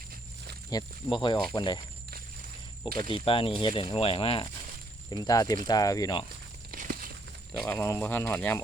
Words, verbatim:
เฮ็ดบ่ค่อยออกวันใดปกติป้านี่เฮ็ดเด่นห่วยมากเต็มตาเต็มตาพี่น้องแต่ว่ามันบ่ทันหอดย่ำ